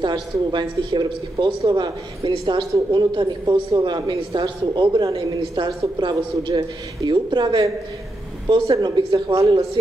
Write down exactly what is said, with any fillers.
Ministarstvu vanjskih i europskih poslova, Ministarstvu unutarnjih poslova, Ministarstvu obrane i Ministarstvu pravosuđa i uprave. Posebno bih zahvalila svim